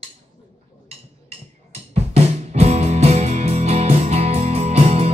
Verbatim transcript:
(no speech)